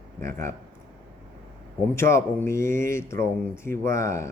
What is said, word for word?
นะครับผมชอบองค์นี้ตรงที่ว่า